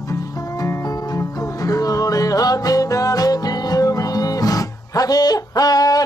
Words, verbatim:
Honey, honey, honey, honey, honey, honey.